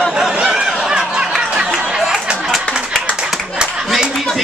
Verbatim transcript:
Maybe